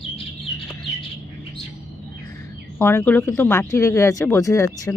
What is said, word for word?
অনেকগুলো কিন্তু মাটি লেগে আছে, বোঝা যাচ্ছে না।